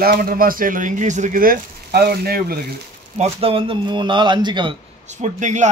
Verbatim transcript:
Lavender மாஸ்டரில் English இருக்குது, அதோட navy blue இருக்குது. மொத்தம் வந்து மூணு நாலு அஞ்சு கலர். ஸ்புட்னிங்கில்